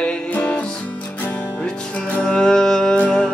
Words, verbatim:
Return.